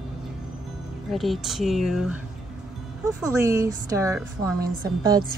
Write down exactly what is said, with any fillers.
ready to hopefully start forming some buds